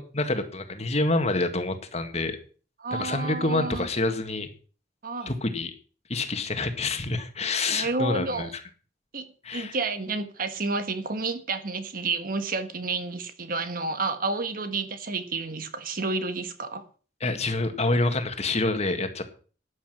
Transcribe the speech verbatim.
中だとなんかにじゅうまんまでだと思ってたんで、なんかさんびゃくまんとかあ知らずに、あ、あ、特に意識してないですね。なるどうほなんなんですど。かね。い、いじゃあ、なんかすいません。込み入った話で申し訳ないんですけど、あの、あ、青色で出されてるんですか？白色ですか？いや、自分、青色わかんなくて白でやっちゃった。